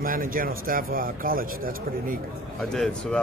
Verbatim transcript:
Man and general staff uh, college. That's pretty neat. I did. So that